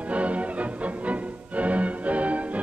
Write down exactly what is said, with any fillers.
(no speech)